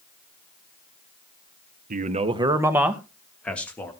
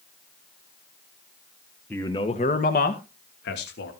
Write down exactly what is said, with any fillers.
Do you know her, Mamma? Asked Florence.